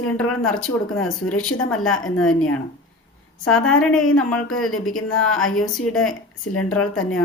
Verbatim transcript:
സിലിണ്ടറുകൾ നിറച്ചു കൊടുക്കുന്നത് സുരക്ഷിതമല്ല എന്ന് തന്നെയാണ്. സാധാരണയായി നമ്മൾക്ക് ലഭിക്കുന്ന ഐ ഒ സിയുടെ സിലിണ്ടറുകൾ തന്നെയാണ്